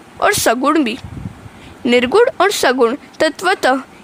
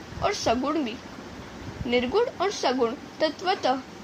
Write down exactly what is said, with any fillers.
और सगुण भी। निर्गुण और सगुण तत्वतः